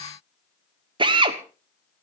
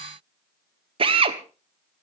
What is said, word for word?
(no speech)